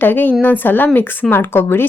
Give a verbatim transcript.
ನೀಟಾಗಿ ಇನ್ನೊಂದು ಸಲ ಮಿಕ್ಸ್ ಮಾಡ್ಕೊಬಿಡಿ